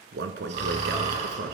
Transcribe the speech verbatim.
one point two eight gallons per flush.